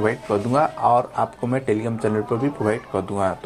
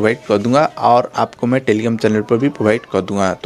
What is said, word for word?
Provide कर दूंगा और आपको मैं टेलीग्राम चैनल पर भी प्रोवाइड कर दूंगा।